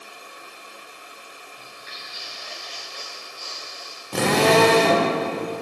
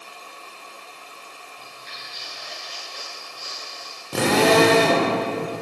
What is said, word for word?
(no speech)